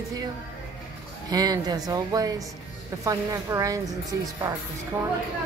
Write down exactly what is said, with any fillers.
with you. And as always, the fun never ends in Sea Sparkles Corner.